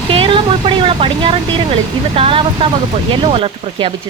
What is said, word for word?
കേരളം ഉൾപ്പെടെയുള്ള പടിഞ്ഞാറൻ തീരങ്ങളിൽ ഇന്ന് കാലാവസ്ഥാ വകുപ്പ് യെല്ലോ അലർട്ട് പ്രഖ്യാപിച്ചിട്ടുണ്ട്.